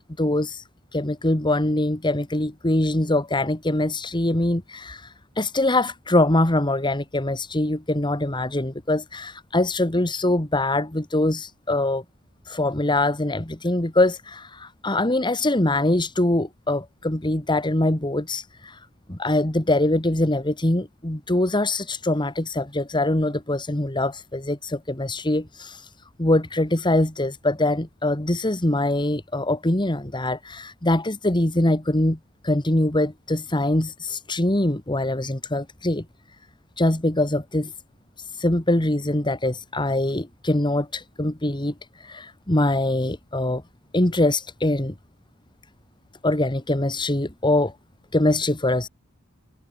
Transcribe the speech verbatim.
those chemical bonding, chemical equations, organic chemistry. I mean, I still have trauma from organic chemistry. You cannot imagine, because I struggled so bad with those uh, formulas and everything. Because uh, I mean, I still managed to uh, complete that in my boards. I, the derivatives and everything. Those are such traumatic subjects. I don't know, the person who loves physics or chemistry would criticize this, but then uh, this is my uh, opinion on that. That is the reason I couldn't continue with the science stream while I was in twelfth grade, just because of this simple reason, that is, I cannot complete my uh, interest in organic chemistry or chemistry for us.